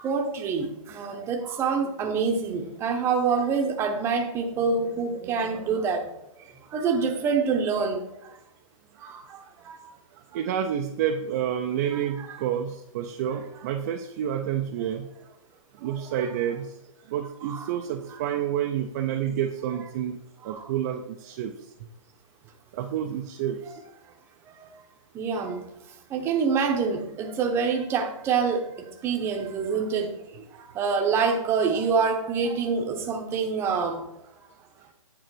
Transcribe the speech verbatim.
Pottery. Uh, that sounds amazing. I have always admired people who can do that. It's a different to learn. It has a step um, learning curves for sure. My first few attempts were lopsided, but it's so satisfying when you finally get something that holds its shapes. That holds its shapes. Yeah, I can imagine. It's a very tactile experience, isn't it? Uh, like uh, you are creating something. Um,